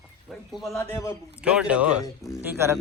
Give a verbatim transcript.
भाई तुम्हाला दे बघ. छोड़ दे हो. ठीक आहे.